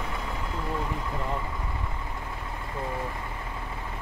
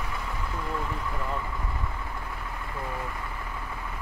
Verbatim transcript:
वो भी खराब। तो